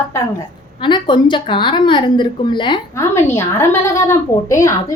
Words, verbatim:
சாப்பிட்டாங்க. ஆனா கொஞ்சம் காரமா இருந்திருக்கும்ல? ஆமா, நீ அரை மிளகா தான் போட்டேன், அது